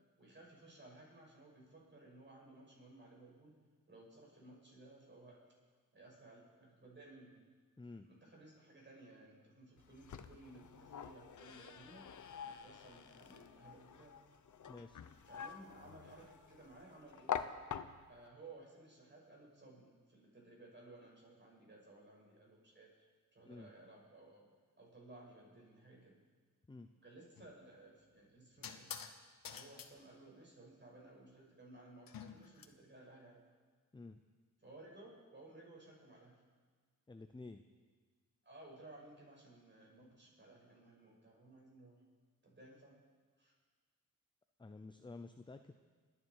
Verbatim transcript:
ويخاف يخش على الهجمه عشان هو بيفكر ان هو عنده ماتش مهم مع ليفربول، ولو اتصرف في الماتش ده فهو هيأثر عليه. انا كنت بتضايق من المنتخب يصنع حاجه ثانيه، يعني انت المفروض تكون كل ماشي. عمل حركه كده معاه، عمل ايه؟ هو وحسين الشحات قالوا اتصاب في التدريبات، قالوا انا مش عارف عندي جلسه ولا عندي، قالوا مش قادر مش هقدر العب او او طلعني بدلني حاجه كده. كان لسه يعني لسه هو اصلا قال له ماشي لو انت تعبان قوي مش هتقدر تكمل معانا الماتش، مش ممكن ترجع الاهلي يعني. فهو رجع واول ما رجعوا شاركوا مع الاهلي الاثنين. اه وطلعوا عاملين كده عشان الماتش بتاع الاهلي كان مهم وبتاع، هم عايزين يروحوا. طب ده ينفع؟ انا مش انا مش متاكد